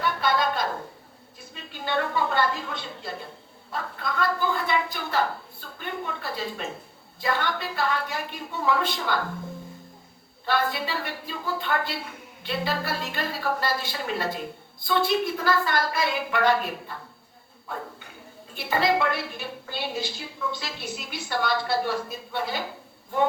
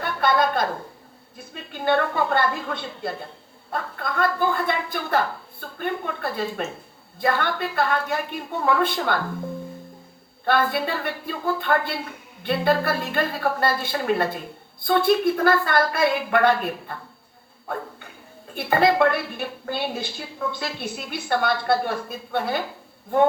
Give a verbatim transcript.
का काला कानून जिसमें किन्नरों को अपराधी घोषित किया गया, और कहा दो हज़ार चौदह सुप्रीम कोर्ट का जजमेंट जहां पे कहा गया कि इनको मनुष्य मानो, ट्रांसजेंडर व्यक्तियों को थर्ड जेंडर का लीगल रिकॉग्नाइजेशन मिलना चाहिए। सोचिए कितना साल का एक बड़ा गैप था, और इतने बड़े गैप में निश्चित रूप से किसी भी समाज का जो अस्तित्व है वो